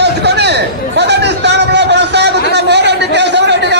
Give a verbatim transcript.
మొదటి స్థానంలో కొనసాగుతున్న మోరెడ్డి కేశవరెడ్డి గారు